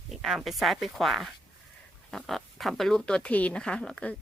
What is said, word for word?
อีกอาร์มไปซ้ายไปขวาแล้วก็ทำเป็นรูปตัวทีนะคะแล้วก็